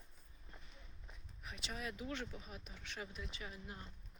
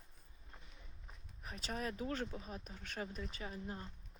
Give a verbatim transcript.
Хоча я дуже багато грошей витрачаю на